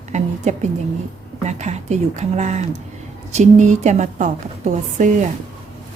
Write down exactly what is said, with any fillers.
อันนี้จะเป็นอย่างนี้นะคะจะอยู่ข้างล่างชิ้นนี้จะมาต่อกับตัวเสื้อ